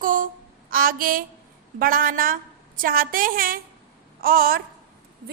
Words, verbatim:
को आगे बढ़ाना चाहते हैं और